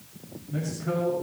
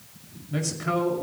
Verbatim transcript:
Mexico